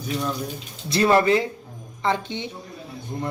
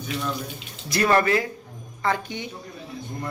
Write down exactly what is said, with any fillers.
জিমাবে জিমাবে আর কি